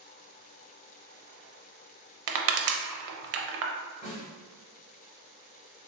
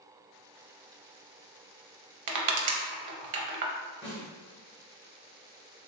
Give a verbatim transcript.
(no speech)